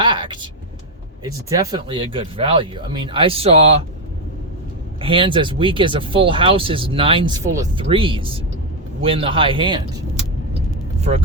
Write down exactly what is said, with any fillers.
packed, it's definitely a good value. I mean, I saw hands as weak as a full house is nines full of threes win the high hand.